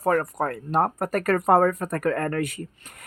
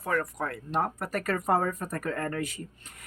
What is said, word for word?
four of coin, no? Protect your power, protect your energy.